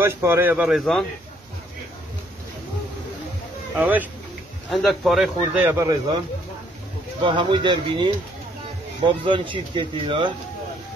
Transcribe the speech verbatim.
اوش پاره بر ریزان اوش عندك پاره خورده بر ریزان با هموی در بینیم با بزن چیت کتی دا